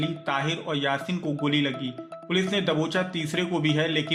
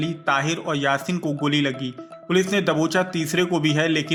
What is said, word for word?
ताहिर और यासीन को गोली लगी। पुलिस ने दबोचा तीसरे को भी है, लेकिन